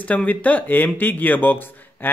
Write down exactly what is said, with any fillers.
system with the A M T gearbox